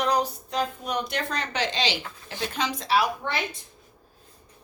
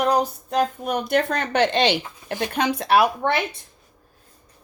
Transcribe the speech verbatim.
little stuff a little different, but hey, if it comes out right,